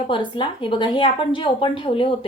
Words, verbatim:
पर्सला हे बघा, हे आपण जे ओपन ठेवले होते